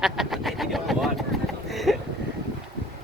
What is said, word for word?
ทีเดียวก่อน